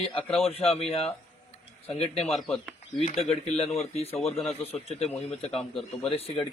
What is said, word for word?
अकरा वर्ष आम्ही ह्या संघटनेमार्फत विविध गड किल्ल्यांवरती संवर्धनाचं स्वच्छते मोहिमेचं काम करतो। बरेचसे गड